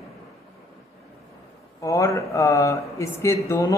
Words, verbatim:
और इसके दोनों